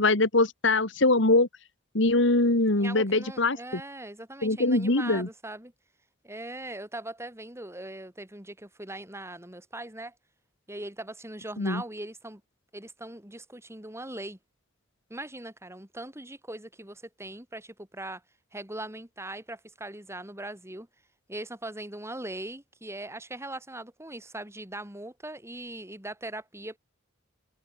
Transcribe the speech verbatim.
vai depositar o seu amor em um em bebê de não... plástico. É, exatamente, é inanimado, sabe? É, eu tava até vendo, eu, teve um dia que eu fui lá na, nos meus pais, né? E aí ele tava assistindo o jornal hum. e eles estão eles estão discutindo uma lei. Imagina, cara, um tanto de coisa que você tem pra, tipo, pra regulamentar e pra fiscalizar no Brasil. E eles estão fazendo uma lei que é, acho que é relacionado com isso, sabe? De dar multa e, e dar terapia